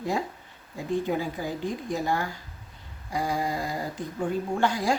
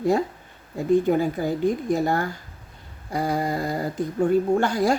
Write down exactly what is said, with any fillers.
Ya. Jadi jualan kredit ialah uh, tiga puluh ribu lah ya.